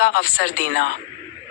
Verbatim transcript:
का अवसर देना।